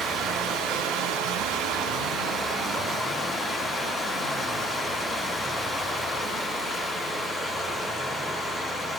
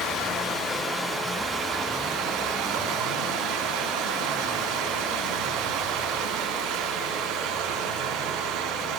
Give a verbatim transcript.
(no speech)